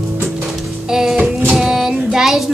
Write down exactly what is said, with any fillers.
And then guys,